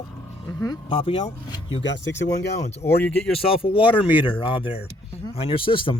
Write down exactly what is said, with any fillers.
mm-hmm. popping out, you got sixty-one gallons. Or you get yourself a water meter on there, mm-hmm. on your system.